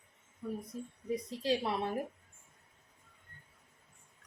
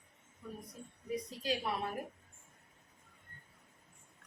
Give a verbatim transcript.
kondisi besi kayak mama nih